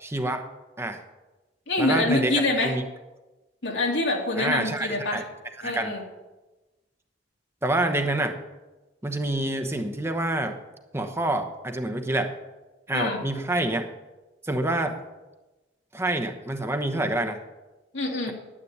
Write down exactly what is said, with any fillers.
ชีวะอ่ะนี่เหมือนอันเมื่อกี้เลยไหมเหมือนอันที่แบบคุณแนะนำเมื่อกี้เลยปะกันแต่ว่าเด็กนั้นอ่ะมันจะมีสิ่งที่เรียกว่าหัวข้ออาจจะเหมือนเมื่อกี้แหละอ่ามีไพ่อย่างเงี้ยสมมุติว่าไพ่เนี่ยมันสามารถมีเท่าไหร่ก็ได้นะอืมอืม